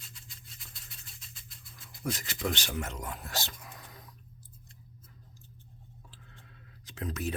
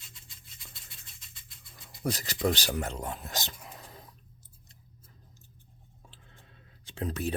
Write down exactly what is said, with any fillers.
Let's expose some metal on this. It's been beat